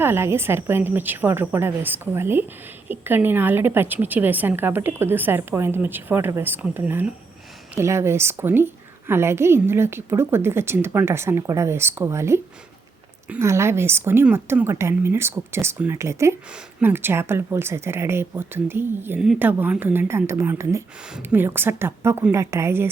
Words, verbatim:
అలాగే సరిపోయేంత మిర్చి పౌడర్ కూడా వేసుకోవాలి. ఇక్కడ నేను ఆల్రెడీ పచ్చిమిర్చి వేసాను కాబట్టి కొద్దిగా సరిపోయేంత మిర్చి పౌడర్ వేసుకుంటున్నాను. ఇలా వేసుకొని అలాగే ఇందులోకి ఇప్పుడు కొద్దిగా చింతపండు రసాన్ని కూడా వేసుకోవాలి. అలా వేసుకొని మొత్తం ఒక టెన్ మినిట్స్ కుక్ చేసుకున్నట్లయితే మనకు చేపల పులుసు అయితే రెడీ అయిపోతుంది. ఎంత బాగుంటుందంటే అంత బాగుంటుంది. మీరు ఒకసారి తప్పకుండా ట్రై చేసి